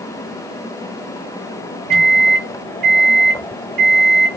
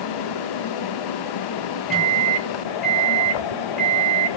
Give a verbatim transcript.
(no speech)